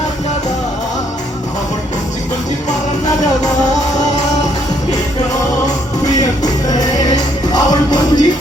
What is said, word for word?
അവൾ